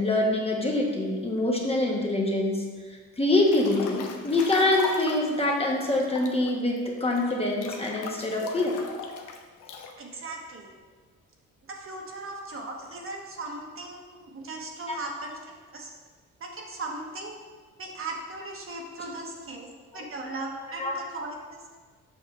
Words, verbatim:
learning agility, emotional intelligence, creativity, we can face that uncertainty with confidence and instead of fear. Exactly. The future of jobs isn't something just to happen to us. Like it's something we actively shape through the skills we develop and the choices